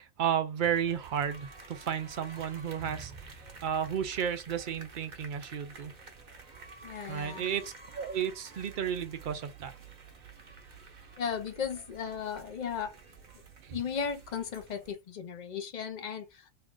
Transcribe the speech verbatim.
uh very hard to find someone who has uh who shares the same thinking as you do, Yeah, right? yeah. It's it's literally because of that. Yeah, because uh, yeah, we are conservative generation, and